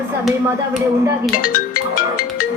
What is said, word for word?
സമയം അത് അവിടെ ഉണ്ടാകില്ല.